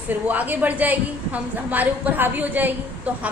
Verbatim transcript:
फिर वो आगे बढ़ जाएगी, हम हमारे ऊपर हावी हो जाएगी, तो हम